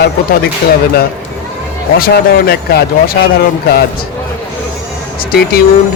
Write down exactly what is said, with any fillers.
আর কোথাও দেখতে পাবে না। অসাধারণ এক কাজ, অসাধারণ কাজ। Stay tuned.